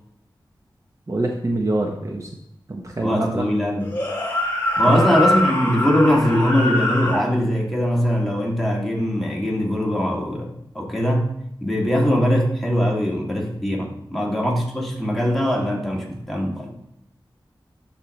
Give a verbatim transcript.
بقول لك اتنين مليار يا يوسف، انت متخيل وقت المبلغ؟ طويل يعني. هو اصلا انا بسمع من الديفلوبرز اللي هم اللي بيعملوا الالعاب اللي زي كده، مثلا لو انت جيم جيم ديفلوبر او او كده، بي- بياخدوا مبالغ حلوه قوي، مبالغ كتيره. ما جربتش تخش في المجال ده ولا انت مش مهتم ولا؟